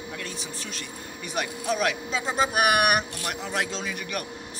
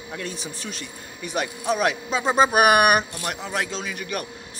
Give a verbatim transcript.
I gotta eat some sushi. He's like, all right, burr, burr, burr, burr. I'm like, all right, go Ninja, go.